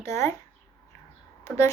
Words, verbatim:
Burada